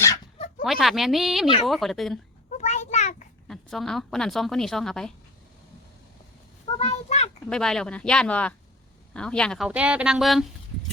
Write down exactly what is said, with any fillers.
หอยถาดแม่นี่นี่โอ้ขอจะตื่นไปหลักซองเอาคนนั้นซองคนนี้ซองเอาไปไปหลักบายบายแล้วนะย่านบ่เอาย่านกับเขาแต่ไปนั่งเบิ้ง